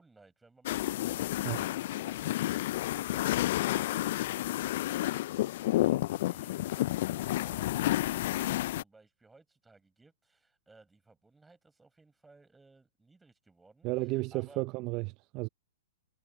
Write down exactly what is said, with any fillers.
Offenheit, wenn man zum Beispiel heutzutage gibt, äh, die Verbundenheit ist auf jeden Fall äh, niedrig geworden. Ja, da gebe ich dir Aber vollkommen recht. Also